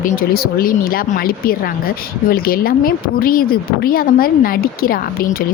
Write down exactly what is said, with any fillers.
அப்படின்னு சொல்லி சொல்லி நிலா மழுப்பிடுறாங்க. இவளுக்கு எல்லாமே புரியுது, புரியாத மாதிரி நடிக்கிறா அப்படின்னு சொல்லி